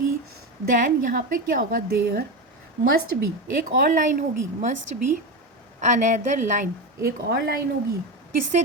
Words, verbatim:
होगी, देन यहाँ पे क्या होगा, देयर मस्ट बी, एक और लाइन होगी, मस्ट बी अनदर लाइन, एक और लाइन होगी, किससे